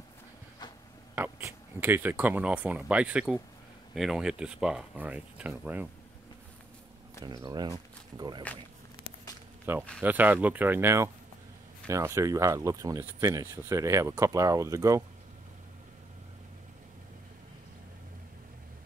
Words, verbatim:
Ouch. In case they're coming off on a bicycle, they don't hit the spar. Alright, turn it around. Turn it around and go that way. So, that's how it looks right now. Now I'll show you how it looks when it's finished. I said they have a couple hours to go.